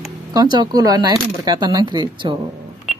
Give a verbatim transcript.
Kanca kula nae berkatan nang gereja.